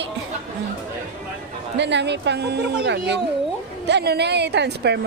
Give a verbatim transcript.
Na namin pang rugged. Ano na, i-transfer mo.